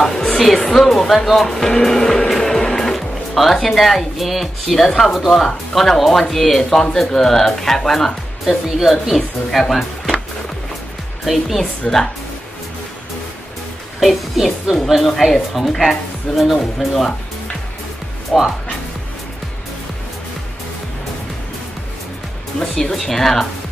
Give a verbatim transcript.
洗十五分钟。好了，现在已经洗的差不多了。刚才我忘记装这个开关了，这是一个定时开关，可以定时的，可以定十五分钟，还有重开十分钟、五分钟啊。哇！我们洗出钱来了。